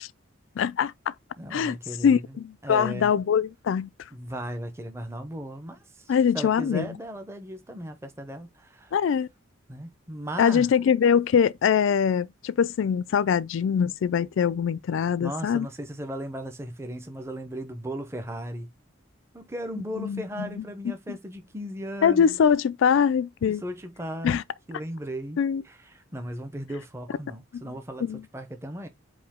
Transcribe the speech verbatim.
Ela vai Sim, querer. guardar É, o bolo intacto. vai, vai querer guardar o bolo. Mas Ai, se gente, ela eu quiser, é amei. dela, é disso também, a festa é dela, É, né? a gente Mas, tem que ver o que é, tipo assim, salgadinho, se vai ter alguma entrada, nossa, sabe? não sei se você vai lembrar dessa referência, mas eu lembrei do bolo Ferrari. Eu quero um bolo Ferrari para minha festa de quinze É de anos. South Park. De South Park, lembrei. Não, mas vamos perder o foco, não. Senão eu vou falar de South Park até amanhã.